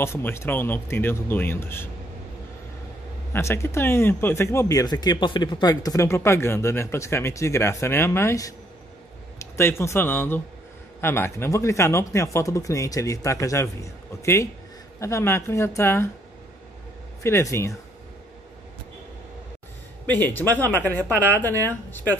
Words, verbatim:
Posso mostrar ou não o que tem dentro do Windows. Ah, isso aqui tem. Isso aqui é bobeira. Isso aqui eu posso fazer propaganda. Tô fazendo propaganda, né? Praticamente de graça, né? Mas tá aí funcionando a máquina. Não vou clicar não, porque tem a foto do cliente ali, tá? Que eu já vi, ok? Mas a máquina já tá filezinha. Bem, gente, mais uma máquina reparada, né? Espero